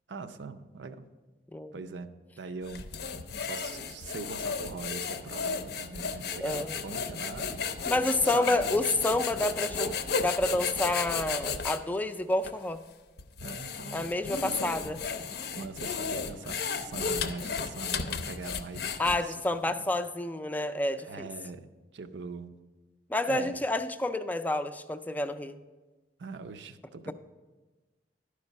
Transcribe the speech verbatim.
Ah, só, legal. Hum, Pois é, daí eu posso ser o Sato Royce pra é. funcionar. Mas o samba, o samba dá pra, jan- dá pra dançar a dois igual o forró. A mesma passada. Mas eu só de dançar sozinho, sozinho, vou pegar mais Ah, de difícil. sambar sozinho, né? É difícil. É, tipo, Mas a gente, é. a gente combina mais aulas quando você vier no Rio. Ah, oxe, tô bem.